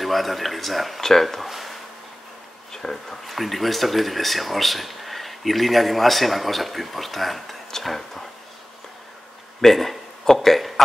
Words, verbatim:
arrivate a realizzare. Certo, certo. Quindi questo credo che sia forse in linea di massima la cosa più importante. Certo. Bene, ok.